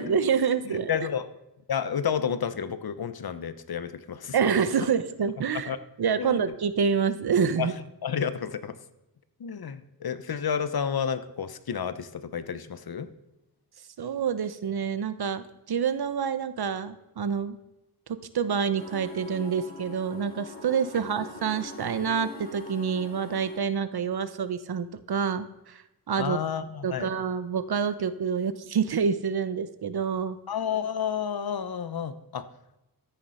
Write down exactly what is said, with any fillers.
一回ちょっと、いや、歌おうと思ったんですけど、僕、音痴なんで、ちょっとやめときます。そうですか。じゃあ、今度聞いてみます。あ、ありがとうございます。え、藤原さんはなんかこう好きなアーティストとかいたりします？そうですね。なんか自分の場合なんかあの時と場合に変えてるんですけど、なんかストレス発散したいなって時には大体なんか夜遊びさんとかアドとああー、はい。かボカロ曲をよく聞いたりするんですけど、あーあー、あーあー、あ